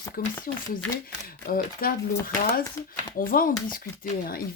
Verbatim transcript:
C'est comme si on faisait euh, table rase. On va en discuter, hein. Il